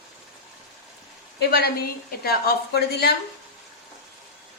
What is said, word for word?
এবার আমি এটা অফ করে দিলাম।